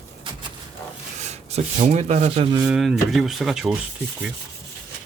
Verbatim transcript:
그래서 경우에 따라서는 유리부스가 좋을 수도 있고요.